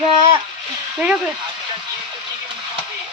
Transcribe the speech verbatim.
Ya, ya, ya.